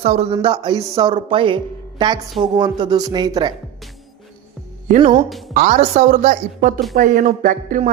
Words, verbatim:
ಸಾವಿರದಿಂದ ಐದು ಸಾವಿರ ರೂಪಾಯಿ ಟ್ಯಾಕ್ಸ್ ಹೋಗುವಂಥದ್ದು ಸ್ನೇಹಿತರೆ. ಇನ್ನು ಆರು ಸಾವಿರದ ಇಪ್ಪತ್ತು ರೂಪಾಯಿ ಏನು ಫ್ಯಾಕ್ಟ್ರಿ